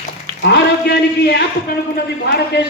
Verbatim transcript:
ఆరోగ్యానికి యాప్ కనుగొన్నది భారతదేశం.